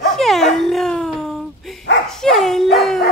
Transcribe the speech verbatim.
Shallow. Shallow.